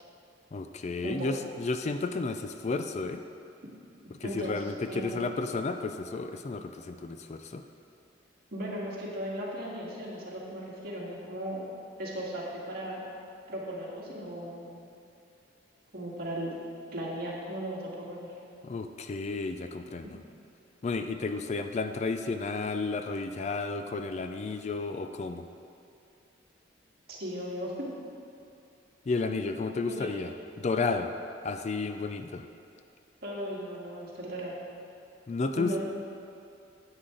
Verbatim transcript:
Ok, yo, yo siento que no es esfuerzo, ¿eh? Porque si realmente Entonces, quieres a la persona, pues eso, eso no representa un esfuerzo. bueno, más que todo en la planeación, es a lo que me refiero, no como esforzarte para proponerlo, sino como para l- planear cómo lo vas a proponer. Ok, ya comprendo. Bueno, ¿y te gustaría en plan tradicional, arrodillado, con el anillo o cómo? Sí, obvio. ¿Y el anillo cómo te gustaría? Dorado, así bonito. Uy, no, no me gusta el dorado. ¿No te gusta? No,